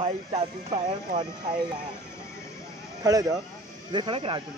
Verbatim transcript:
भाई चाचू फायर कौन खाएगा? खड़े जाओ, खड़ा करा